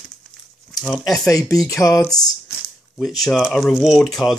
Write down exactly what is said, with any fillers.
um, F A B cards, which are, are reward cards